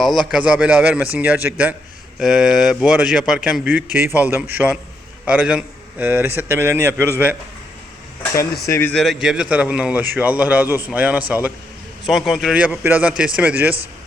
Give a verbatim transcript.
Allah kaza bela vermesin gerçekten. Ee, bu aracı yaparken büyük keyif aldım. Şu an aracın e, resetlemelerini yapıyoruz ve kendisi bizlere Gebze tarafından ulaşıyor. Allah razı olsun. Ayağına sağlık. Son kontrolü yapıp birazdan teslim edeceğiz.